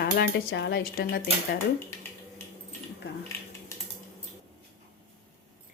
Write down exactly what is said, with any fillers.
చాలా అంటే చాలా ఇష్టంగా తింటారు. ఇంకా